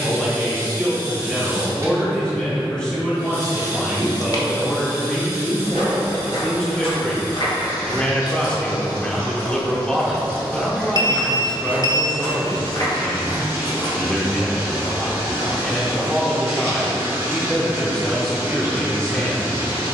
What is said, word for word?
Like a skillful general, order his men to pursue at once the flying foe in order to reach to the fort, seems to victory. He ran across the open ground with deliberate bottom, but on the right hand, struck the throne. Their men and at the fall of the tide, he built themselves securely in the sand.